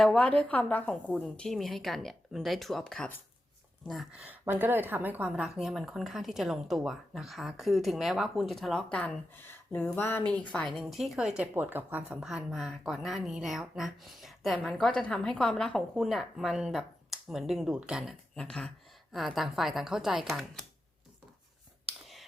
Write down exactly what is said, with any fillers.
แต่ว่าด้วยความรักของคุณที่มีให้กันเนี่ยมันได้ two of cups นะมันก็เลยทำให้ความรักเนี้ยมันค่อนข้างที่จะลงตัวนะคะคือถึงแม้ว่าคุณจะทะเลาะกันหรือว่ามีอีกฝ่ายหนึ่งที่เคยเจ็บปวดกับความสัมพันธ์มาก่อนหน้านี้แล้วนะแต่มันก็จะทำให้ความรักของคุณอ่ะมันแบบเหมือนดึงดูดกันนะคะอ่าต่างฝ่ายต่างเข้าใจกัน